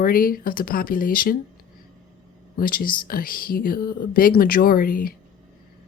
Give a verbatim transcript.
majority of the population, which is a huge, a big majority,